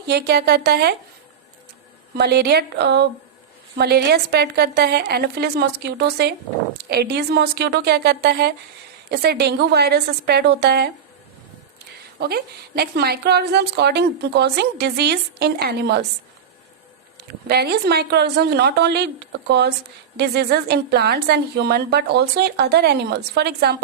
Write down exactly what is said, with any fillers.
ये क्या करता है, मलेरिया मलेरिया स्प्रेड करता है एनोफिलिस मॉस्किटो से। एडीज मॉस्किटो क्या करता है, इससे डेंगू वायरस स्प्रेड होता है। Okay, next micro organisms causing disease in animals. Various microorganisms not only cause diseases in plants and human but also in other animals. For example,